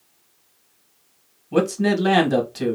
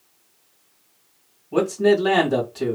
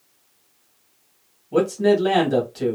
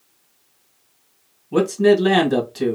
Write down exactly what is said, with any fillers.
What's Ned Land up to?